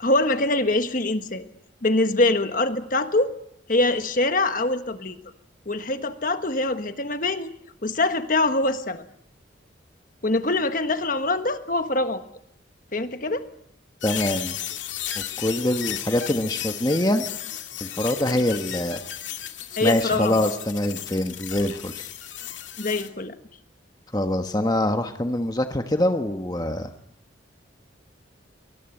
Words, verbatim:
هو المكان اللي بيعيش فيه الإنسان. بالنسبة له الأرض بتاعته هي الشارع أو التبليطة، والحيطة بتاعته هي واجهات المباني، والسقف بتاعه هو السماء، وإن كل مكان داخل عمران ده هو فراغات. فهمت كده؟ تمام. وكل الحاجات اللي مش مبنية في الفراغ ده هي ال هي ماشي الفراغات. خلاص تمام فهمت زي الفل. زي الفل أوي. خلاص أنا هروح أكمل مذاكرة كده و